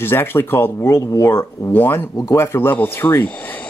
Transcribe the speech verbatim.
is actually called World War One. We'll go after level three.